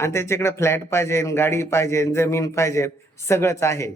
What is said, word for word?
आणि त्याच्याकडे फ्लॅट पाहिजे, गाडी पाहिजे, जमीन पाहिजे, सगळंच आहे.